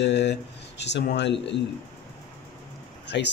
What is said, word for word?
شو يسموها